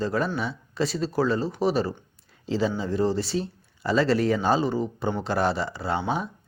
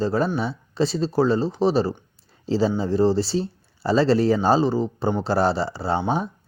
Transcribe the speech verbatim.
ಗಳನ್ನು ಕಸಿದುಕೊಳ್ಳಲು ಹೋದರು. ಇದನ್ನು ವಿರೋಧಿಸಿ ಅಲಗಲಿಯ ನಾಲ್ವರು ಪ್ರಮುಖರಾದ ರಾಮ,